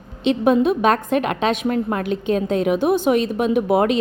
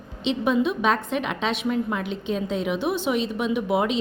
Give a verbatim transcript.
ಇದು ಬಂದು back side attachment ಮಾಡಲಿಕ್ಕೆ ಅಂತ ಇರೋದು. ಸೊ ಇದು ಬಂದು ಬಾಡಿ